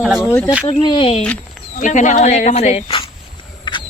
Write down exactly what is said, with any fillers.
ওইটা তো মেয়ে এখানে অনেক আমাদের